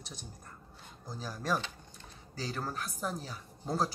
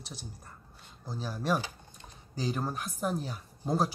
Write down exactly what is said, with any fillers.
펼쳐집니다. 뭐냐면 내 이름은 핫산이야. 뭔가